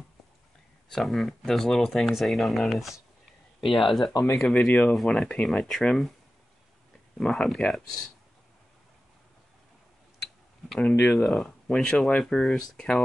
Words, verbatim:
something, those little things that you don't notice. But yeah, I'll make a video of when I paint my trim and my hubcaps. I'm gonna do the windshield wipers, the cal